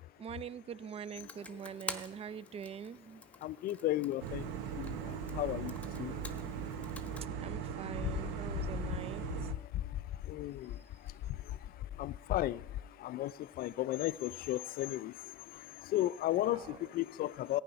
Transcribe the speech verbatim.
Morning, good morning, good morning. How are you doing? I'm doing very well, thank you. How are you too? I'm fine. How was your night? Mm, I'm fine. I'm also fine, but my night was short, anyways. So I want us to quickly talk about